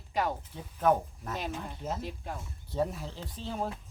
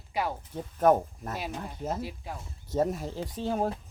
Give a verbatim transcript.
เก้าเจ็ดเก้าแม่นค่ะเขียนเจ็ดเก้าเขียนให้เอฟซีให้เบิ่ง